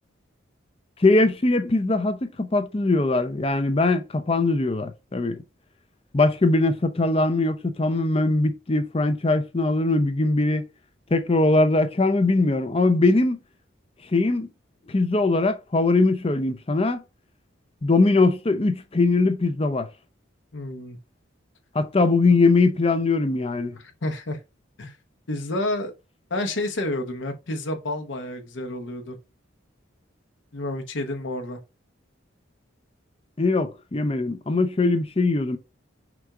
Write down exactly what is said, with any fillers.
K F C ile Pizza Hut'ı kapattı diyorlar. Yani ben kapandı diyorlar. Tabii. Başka birine satarlar mı yoksa tamamen bitti, franchise'ını alır mı bir gün biri tekrar oralarda açar mı bilmiyorum. Ama benim şeyim pizza olarak favorimi söyleyeyim sana. Domino's'ta üç peynirli pizza var. Hmm. Hatta bugün yemeği planlıyorum yani. Pizza ben şey seviyordum ya. Pizza bal bayağı güzel oluyordu. Bilmiyorum hiç yedin mi orada? E, yok yemedim ama şöyle bir şey yiyordum.